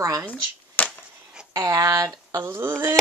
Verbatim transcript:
grunge. Add a little